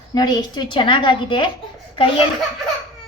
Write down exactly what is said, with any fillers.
ನೋಡಿ ಎಷ್ಟು ಚೆನ್ನಾಗಾಗಿದೆ. ಕೈಯಲ್ಲಿ